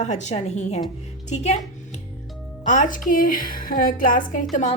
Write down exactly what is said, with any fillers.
खदशा नहीं है। ठीक है, आज के क्लास का इख्तिमाम